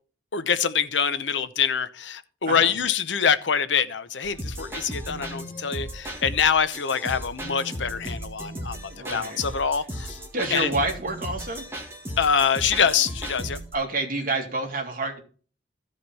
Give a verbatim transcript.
or get something done in the middle of dinner. Where I Uh-huh. used to do that quite a bit. And I would say, "Hey, this work needs to get done. I don't know what to tell you." And now I feel like I have a much better handle on on the balance of it all. Does your And wife work also? uh, she does. She does. Yep. Okay. Do you guys both have a hard